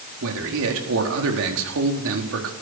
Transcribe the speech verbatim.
whether it or other banks hold them for